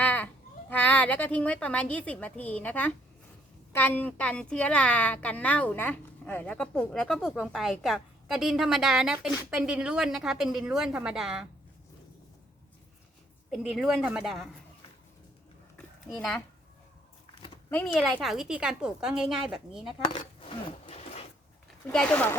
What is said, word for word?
ค่ะค่ะแล้วก็ทิ้งไว้ประมาณยี่สิบนาทีนะคะกันกันเชื้อรากันเน่านะเออแล้วก็ปลูกแล้วก็ปลูกลงไปกับกระดินธรรมดานะเป็นเป็นดินร่วนนะคะเป็นดินร่วนธรรมดาเป็นดินร่วนธรรมดานี่นะไม่มีอะไรค่ะวิธีการปลูกก็ง่ายๆแบบนี้นะคะอืมคุณยายจะบอก